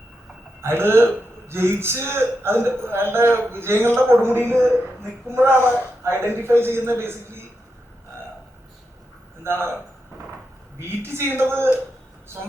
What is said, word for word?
അയാള് ജയിച്ച് അതിന്റെ അയാളുടെ വിജയങ്ങളുടെ കൊടുമുടിയിൽ നിൽക്കുമ്പോഴാണ് ഐഡന്റിഫൈ ചെയ്യുന്ന ബേസിക്കലി എന്താണ് ബീറ്റ് ചെയ്യേണ്ടത്